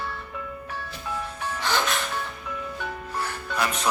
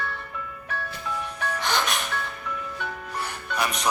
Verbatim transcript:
I'm sorry.